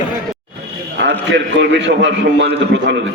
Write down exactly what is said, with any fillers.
আজকের কর্মী সভার সম্মানিত প্রধান অতিথি